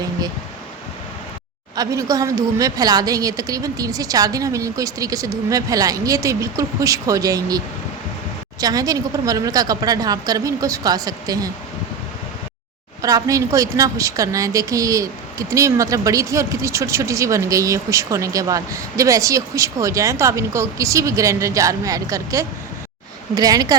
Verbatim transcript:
देंगे। अब इनको हम धूप में फैला देंगे। तकरीबन तीन से चार दिन हम इनको इस तरीके से धूप में फैलाएंगे तो ये बिल्कुल खुश्क हो जाएंगी। चाहें तो इनके ऊपर मलमल का कपड़ा ढाँप कर भी इनको सुखा सकते हैं। और आपने इनको इतना खुश्क करना है, देखें ये कितनी मतलब बड़ी थी और कितनी छोटी छोटी सी बन गई है खुश्क होने के बाद। जब ऐसी ये खुश्क हो जाएं तो आप इनको किसी भी ग्राइंडर जार में ऐड करके ग्राइंड कर